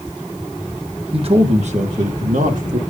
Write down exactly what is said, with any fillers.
He told himself that not for